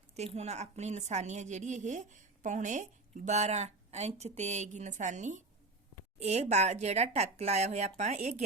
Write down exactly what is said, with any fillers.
ਤੇ ਹੁਣ ਆਪਣੀ ਨਿਸ਼ਾਨੀ ਹੈ ਜਿਹੜੀ ਇਹ ਪੌਣੇ ਬਾਰਾਂ ਇੰਚ ਤੇ ਆਏਗੀ ਨਿਸ਼ਾਨੀ। ਇਹ ਜਿਹੜਾ ਟੱਕ ਲਾਇਆ ਹੋਇਆ ਆਪਾਂ ਇਹ